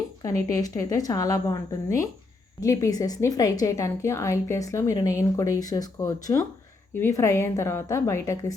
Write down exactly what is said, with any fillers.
కానీ టేస్ట్ అయితే చాలా బాగుంటుంది. ఇడ్లీ పీసెస్ని ఫ్రై చేయడానికి ఆయిల్ ప్లేస్లో మీరు నెయ్యిని కూడా యూస్ చేసుకోవచ్చు. ఇవి ఫ్రై అయిన తర్వాత బయట క్రిస్పీ